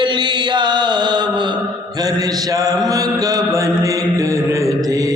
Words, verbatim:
लिया घर श्याम का बन कर दे।